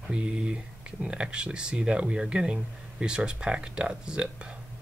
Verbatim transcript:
we can actually see that we are getting resource pack.zip.